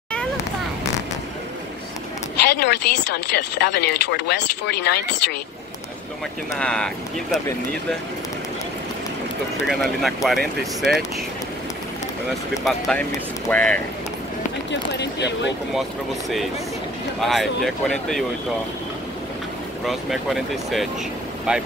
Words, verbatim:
Head northeast on Fifth Avenue toward West forty-ninth Street. Estamos aqui na Quinta Avenida. Estou chegando ali na quarenta e sete. Para subir para Times Square. Aqui é quarenta e oito. Daqui a pouco eu mostro para vocês. Ah, aqui é quarenta e oito, ó. O próximo é quarenta e sete. Bye.